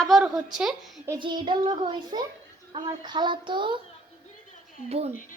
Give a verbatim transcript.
আবার হচ্ছে এই যে এটার লোক হয়েছে আমার খালাতো বোন।